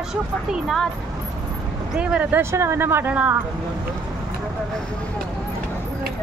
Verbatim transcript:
ಪಶುಪತಿನಾಥ್ ದೇವರ ದರ್ಶನವನ್ನು ಮಾಡೋಣ.